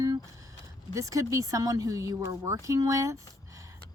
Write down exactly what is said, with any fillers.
This could be someone who you were working with.